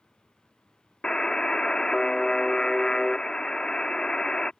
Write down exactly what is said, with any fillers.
(no speech)